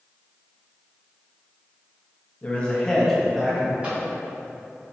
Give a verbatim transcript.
There is a hedge at the back of the park.